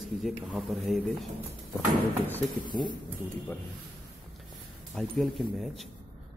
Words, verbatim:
कीजिए कहाँ पर है ये देश, तो हमारे देश से कितनी दूरी पर है। आईपीएल के मैच